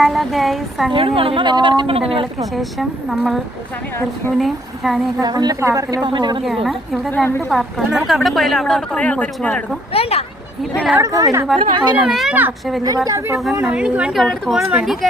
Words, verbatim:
Hello guys, അങ്ങനെ ഒരു long ഇടവേളയ്ക്ക് ശേഷം നമ്മൾ ഇർഫൂനെയും ഷാനിയൊക്കെ കൊണ്ട് പാർക്കിലോട്ട് പോവുകയാണ്. ഇവിടെ രണ്ട് പാർക്കുണ്ട്, കൊച്ചു പാർക്കും. ഈ പിള്ളേർക്ക് വലിയ പാർക്കിൽ പോകാനാണ് ഇഷ്ടം, പക്ഷെ വലിയ പാർക്കിൽ പോകാൻ നല്ല റോഡ് കോസ്റ്റാണ്.